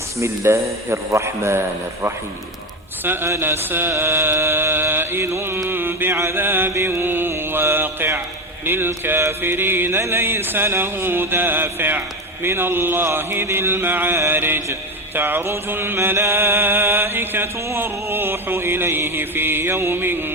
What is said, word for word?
بسم الله الرحمن الرحيم سأل سائل بعذاب واقع للكافرين ليس له دافع من الله ذي المعارج تعرج الملائكة والروح إليه في يوم